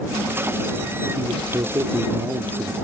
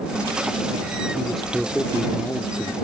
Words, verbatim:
Desculpa,